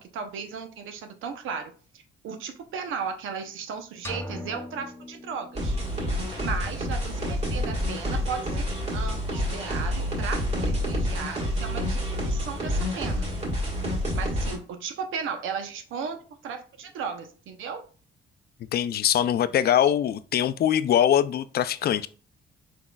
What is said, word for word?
que talvez eu não tenha deixado tão claro. O tipo penal a que elas estão sujeitas é o tráfico de drogas. Mas, a dosimetria da pena pode ser amplo, esperado, tráfico privilegiado, que é uma diminuição dessa pena. Mas, assim, o tipo penal, elas respondem por tráfico de drogas, entendeu? Entendi. Só não vai pegar o tempo igual a do traficante.